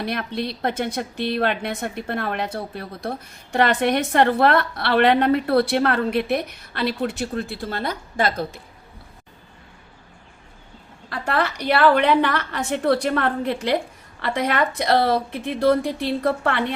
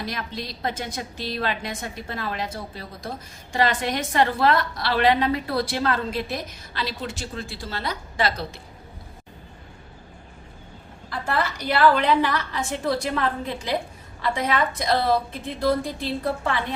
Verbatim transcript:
आणि आपली पचनशक्ती वाढण्यासाठी पण आवळ्याचा उपयोग होतो। तर असे हे सर्व आवळ्यांना मी टोचे मारून घेते आणि पुढची कृती तुम्हाला दाखवते। आता या आवळ्यांना असे टोचे मारून घेतले। आता ह्या किती दोन ते तीन कप पाणी